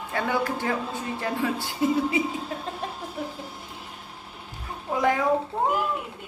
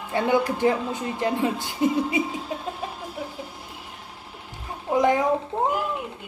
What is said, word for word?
Channel gede musuh channel cilik. Oleh opo?